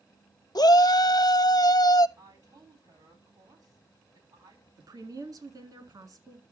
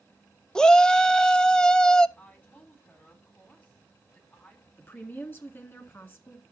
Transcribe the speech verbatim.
What? I told her, of course, that I... The premiums within their possible